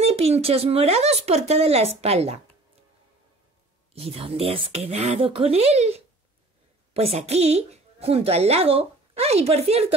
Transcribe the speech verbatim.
y pinchos morados por toda la espalda. ¿Y dónde has quedado con él? Pues aquí, junto al lago. Ah, y por cierto,